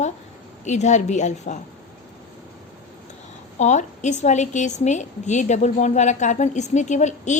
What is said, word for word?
इधर भी अल्फ़ा। और इस वाले केस में ये डबल बॉन्ड वाला कार्बन, इसमें केवल एक